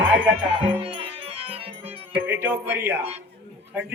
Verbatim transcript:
काय काका भेटो करूया.